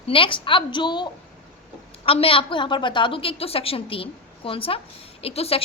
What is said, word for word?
next अब जो अब मैं आपको यहाँ पर बता दूं कि एक तो सेक्शन तीन, कौन सा, एक तो सेक्शन